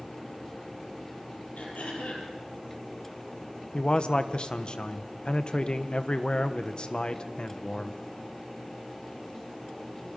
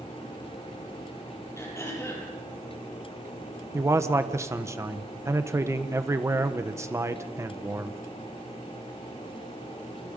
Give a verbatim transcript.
He was like the sunshine, penetrating everywhere with its light and warmth.